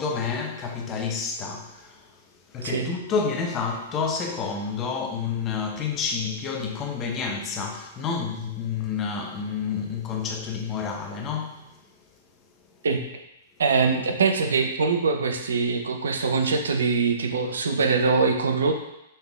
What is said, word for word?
me capitalista, perché tutto viene fatto secondo un principio di convenienza, non un, un concetto di morale, no? Sì. Eh, penso che comunque questi, questo concetto di tipo supereroi corrotti